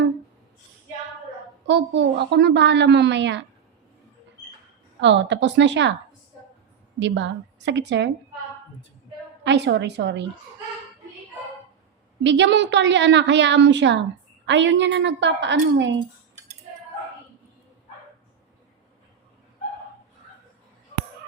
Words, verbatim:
Opo, ako na bahala mamaya. Oh, tapos na siya. Diba? Sakit, sir? Ay, sorry, sorry. Bigyan mong tuwalya, anak. Hayaan mo siya. Ayaw niya na nagpapaano eh.